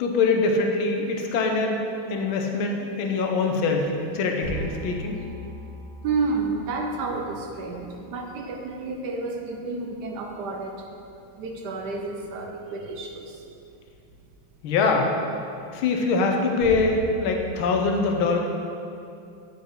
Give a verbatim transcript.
To put it differently, it's kind of investment in your own self, theoretically speaking. Hmm, that sounds strange, but it definitely favors people who can afford it, which uh, raises uh, equity issues. Yeah. See, if you have to pay like thousands of dollars